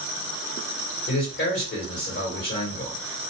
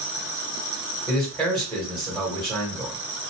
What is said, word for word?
It is Paris business about which I am going.